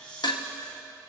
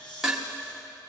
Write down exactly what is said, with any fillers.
(no speech)